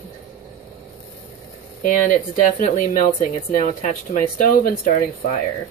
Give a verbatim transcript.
And it's definitely melting. It's now attached to my stove and starting fire.